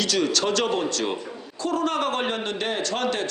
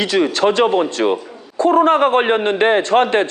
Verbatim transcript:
이 주, 저 저번 주 코로나가 걸렸는데 저한테